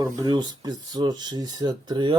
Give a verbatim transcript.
Брюс пятьсот шестьдесят три